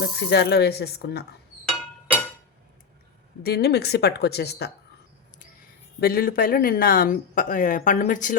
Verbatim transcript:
Mixie జార్లో వేసేసుకున్నా. దీన్ని mixie పట్టుకొచ్చేస్తా. వెల్లుల్లిపాయలు నిన్న పండు మిర్చిలో